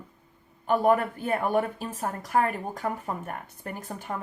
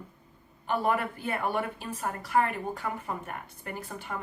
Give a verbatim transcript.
a lot of, yeah, a lot of insight and clarity will come from that, spending some time